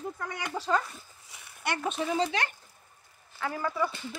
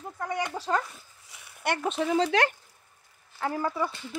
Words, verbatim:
দুধ চালাই এক বছর, এক বছরের মধ্যে আমি মাত্র